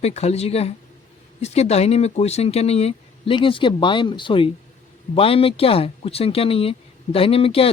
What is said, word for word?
पे खाली जगह है। इसके दाहिने में कोई संख्या नहीं है, लेकिन इसके बाएं सॉरी बाएं में क्या है, कुछ संख्या नहीं है। दाहिने में क्या है,